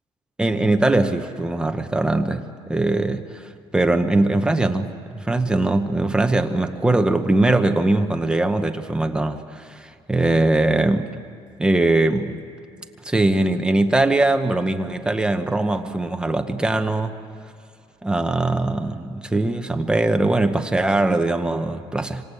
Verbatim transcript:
En, en Italia sí fuimos a restaurantes, eh, pero en, en- en Francia no. En Francia no. En Francia me acuerdo que lo primero que comimos cuando llegamos, de hecho, fue McDonald's. Eh, eh, sí, en, en Italia, lo mismo. En Italia, en Roma, fuimos al Vaticano, a, sí, San Pedro, bueno, y pasear, digamos, Plaza